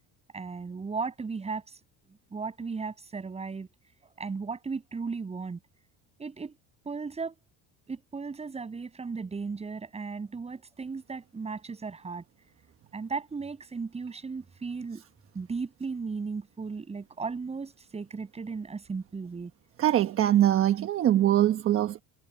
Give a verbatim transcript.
and what we have s- what we have survived and what we truly want. It it pulls up it pulls us away from the danger and towards things that matches our heart, and that makes intuition feel deeply meaningful, like almost sacred in a simple way. Correct. And uh, you know, in a world full of